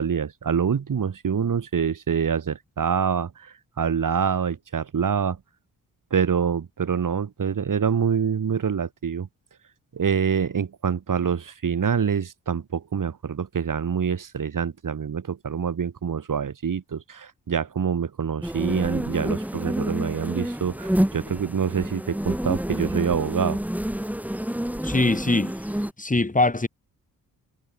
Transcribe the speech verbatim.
salías. A lo último, si uno se, se acercaba, hablaba y charlaba, pero, pero no, era, era muy, muy relativo. Eh, en cuanto a los finales, tampoco me acuerdo que sean muy estresantes. A mí me tocaron más bien como suavecitos, ya como me conocían, ya los profesores me habían visto. Yo te- no sé si te he contado que yo soy abogado. Sí, sí, sí, parce.